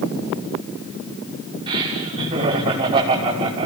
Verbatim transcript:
(no speech)